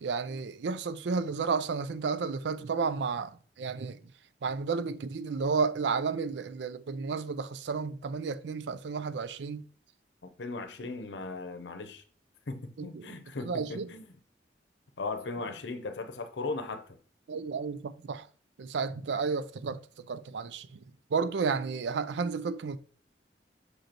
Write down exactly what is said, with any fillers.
يعني يحصد فيها اللي زرعه سنتين تلاتة اللي فاتوا، طبعا مع يعني مع المدرب الجديد اللي هو العالمي، اللي اللي بالمناسبة ده خسرهم تمانية اتنين في ألفين وواحد وعشرين. ألفين وعشرين ما معلش. ألفين وعشرين. اه ألفين وعشرين كانت ساعتها ساعة كورونا حتى. ايوه ايوه صح صح. ساعة ايوه افتكرت افتكرت معلش. برضو يعني ه- هانز فليك